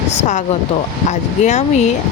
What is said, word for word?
স্বাগত। আজকে আমি